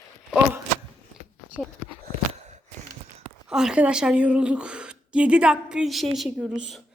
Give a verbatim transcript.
Oh. Arkadaşlar yorulduk. yedi dakika şey çekiyoruz.